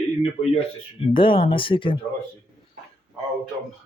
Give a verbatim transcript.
І не бояться сюди. Да, наскільки. А там